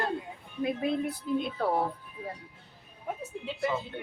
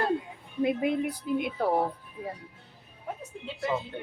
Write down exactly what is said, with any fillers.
May Baileys din ito. Yan. What is the difference?